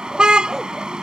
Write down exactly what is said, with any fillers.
(no speech)